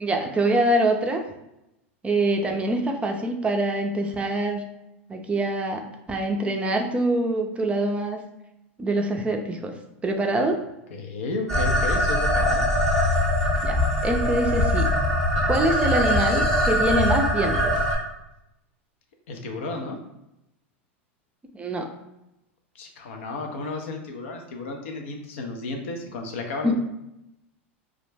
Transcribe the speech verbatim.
Ya, te voy a dar otra. Eh, también está fácil para empezar aquí a, a entrenar tu, tu lado más de los acertijos. ¿Preparado? Ok, ok, ok, estoy preparado. Ya, este dice así. ¿Cuál es el animal que tiene más dientes? El tiburón, ¿no? No. Sí, ¿cómo no? ¿Cómo no va a ser el tiburón? El tiburón tiene dientes en los dientes y cuando se le acaban.